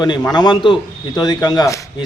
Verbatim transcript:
మనవంతు ఇతోధికంగా ఈ